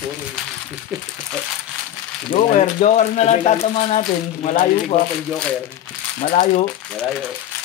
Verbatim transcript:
Joker, Joker na lang tatama natin. Malayo pa. Joker. Malayo. Malayo.